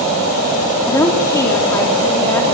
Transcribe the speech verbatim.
I don't see a five yet.